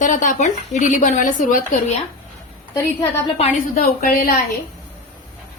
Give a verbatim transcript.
तर आता आपण इडली बनवायला सुरुवात करूया. तर इथे आता आपलं पाणी सुद्धा उकळलेलं आहे.